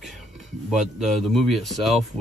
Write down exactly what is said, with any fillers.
but the, the movie itself